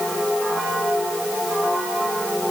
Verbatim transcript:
(no speech)